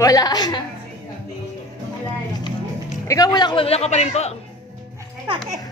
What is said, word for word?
Wala. Wala. Ikaw wala ka, wala ka pa rin po.